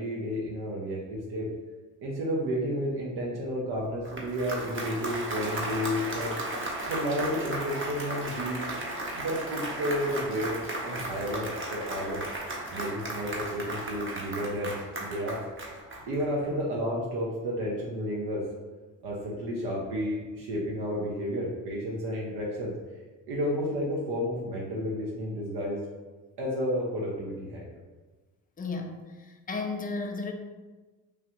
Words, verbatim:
day in a reactive state. Instead of waiting with intention or calmness, we are immediately responding to like the normal sensation and beat that push the brain and higher and higher, making smaller feelings feel bigger than they are. Even after the alarm stops, the tension lingers, uh, subtly sharply shaping our behavior, patience, and interactions. It almost like a form of mental conditioning disguised as a productivity hack. Yeah. And uh, the